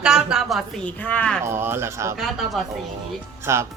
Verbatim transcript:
ก้าวตาบอดสีค่ะอ๋อเหรอครับก้าวตาบอดสีครับ